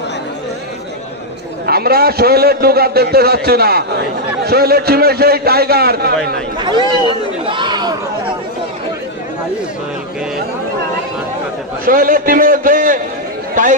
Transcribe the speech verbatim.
আমরা সোহেলের ডুগার দেখতে যাচ্ছি না, সোহেলের টিমে সেই টাইগার সোহেলের টিমে যে